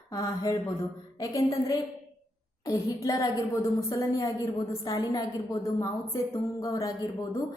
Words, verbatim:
ಹೇಳ್ಬೋದು. ಯಾಕೆಂತಂದರೆ ಹಿಟ್ಲರ್ ಆಗಿರ್ಬೋದು, ಮುಸಲನಿ ಆಗಿರ್ಬೋದು, ಸ್ಟಾಲಿನ್ ಆಗಿರ್ಬೋದು, ಮಾವು ತ್ಸೆ ತುಂಗ್ ಅವರಾಗಿರ್ಬೋದು,